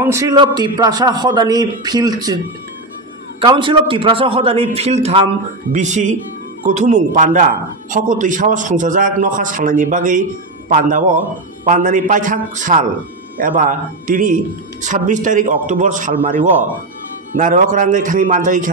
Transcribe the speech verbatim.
Council of Tiprasa Hodani Field Council of Tiprasa Hodani Field Ham B C Kotumung Panda Hoko Tishawa Sonsazak Noka Salani Bagi Pandawo Pandani Paitak Sal Eba Tini Sabis Tarik October Salmariwo Narok Rangai Tani Mandai